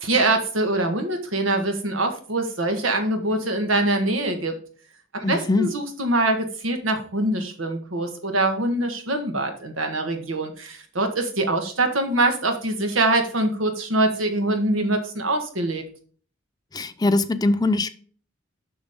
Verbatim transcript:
Tierärzte oder Hundetrainer wissen oft, wo es solche Angebote in deiner Nähe gibt. Am besten Mhm. suchst du mal gezielt nach Hundeschwimmkurs oder Hundeschwimmbad in deiner Region. Dort ist die Ausstattung meist auf die Sicherheit von kurzschnäuzigen Hunden wie Möpsen ausgelegt. Ja, das mit dem Hundeschwimmbad